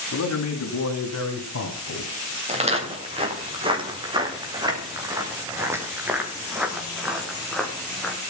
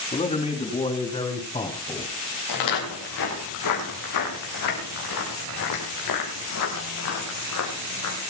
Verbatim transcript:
The letter made the boy very thoughtful.